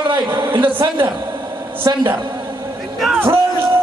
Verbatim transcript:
Right, in the center, center.